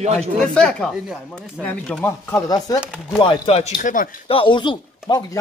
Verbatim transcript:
Lefeka. Nemiddom ma. Khalo, that's it. Guai, ta chi khefan. Da orzu. Ma